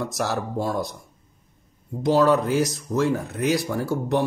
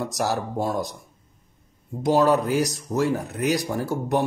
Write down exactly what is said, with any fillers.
चार वर्ण छ। वर्ण रेस होइन, रेस भनेको बम